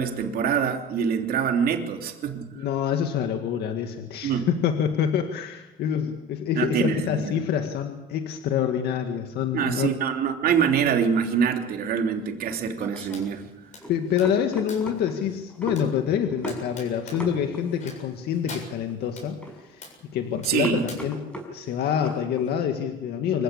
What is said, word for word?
temporada y le entraban netos. No, eso es una locura, dicen. Mm. es, es, no es, esas cifras son extraordinarias. Son, no, no, sí, no, no, no hay manera de imaginarte realmente qué hacer con ese dinero. Pero a la vez en un momento decís, bueno, pero tenés que tener una carrera. Siento que hay gente que es consciente que es talentosa y que por sí. plata también se va a cualquier lado y decís, amigo, la